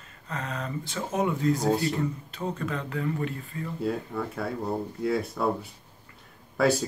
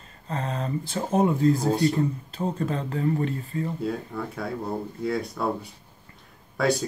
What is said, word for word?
Um, so all of these, awesome. If you can talk about them, what do you feel? Yeah, okay, well, yes, I was basically